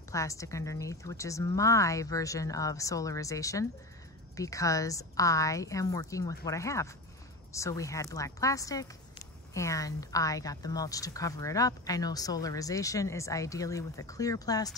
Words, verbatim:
plastic underneath, which is my version of solarization because I am working with what I have. So we had black plastic and I got the mulch to cover it up. I know solarization is ideally with a clear plastic.